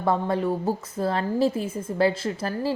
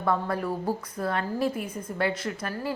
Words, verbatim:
బొమ్మలు, బుక్స్ అన్నీ తీసేసి, బెడ్‌షీట్స్ అన్నీ